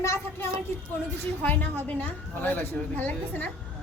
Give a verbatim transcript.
না থাকলে আমার কি কোনো কিছুই হয় না, হবে না। ভালো লাগছে না?